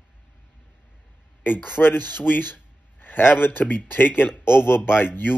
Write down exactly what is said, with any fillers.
a Credit Suisse having to be taken over by U